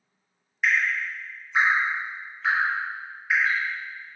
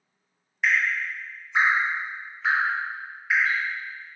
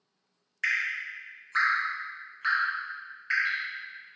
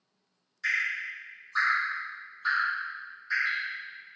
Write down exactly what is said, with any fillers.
(no speech)